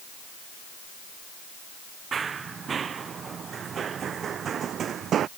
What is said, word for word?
(no speech)